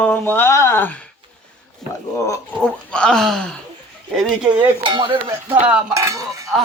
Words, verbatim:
ও মা মাগো ও বাবা এদিকে এ কোমরের ব্যথা মাগো।